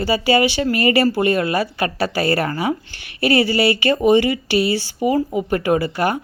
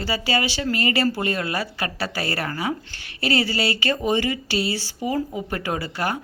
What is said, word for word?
ഇത് അത്യാവശ്യം മീഡിയം പുളിയുള്ള കട്ട തൈരാണ്. ഇനി ഇതിലേക്ക് ഒരു ടീസ്പൂൺ ഉപ്പിട്ട് കൊടുക്കുക.